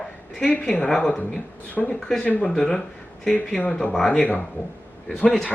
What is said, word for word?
테이핑을 하거든요. 손이 크신 분들은 테이핑을 더 많이 감고, 손이 작